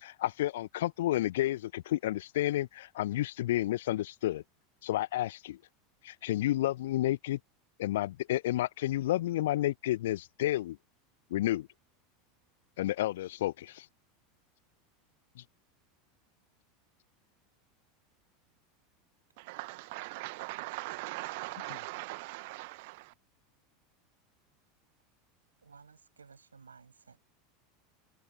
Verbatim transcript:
I feel uncomfortable in the gaze of complete understanding. I'm used to being misunderstood. So I ask you, can you love me naked in my, in my, can you love me in my nakedness daily renewed? And the elder has spoken. Wallace, give us your mindset.